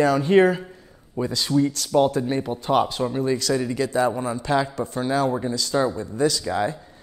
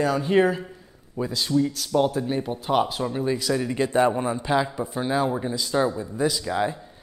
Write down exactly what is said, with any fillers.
down here with a sweet spalted maple top. So I'm really excited to get that one unpacked. But for now, we're going to start with this guy.